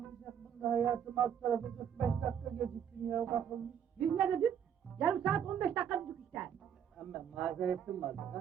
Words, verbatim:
Bunda hayatım alt tarafı kırk beş dakika geciktim ya kapılmış. Biz ne dedik? Yarım saat on beş dakika dedik işte. Ama mazeretim vardı ha.